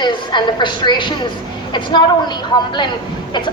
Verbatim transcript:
and the frustrations, it's not only humbling, it's